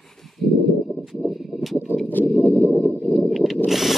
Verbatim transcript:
(no speech)